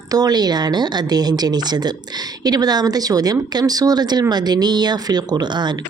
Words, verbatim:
അത്തോളിയിലാണ് അദ്ദേഹം ജനിച്ചത്. ഇരുപതാമത്തെ ചോദ്യം, കം സൂറത്തുൽ മദനിയ ഫിൽ ഖുർആൻ.